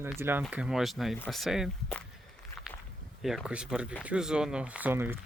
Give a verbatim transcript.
На ділянки можна і басейн, якусь барбекю зону, зону відпочинку.